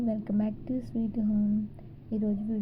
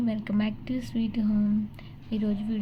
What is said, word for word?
Welcome back to sweet home. ఈరోజు